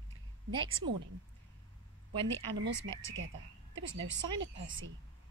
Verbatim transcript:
Next morning, when the animals met together, there was no sign of Percy.